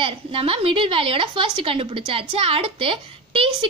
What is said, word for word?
நம்ம middle வேல்யூவோட first கண்டுபிடிச்சாச்சு. அடுத்து டி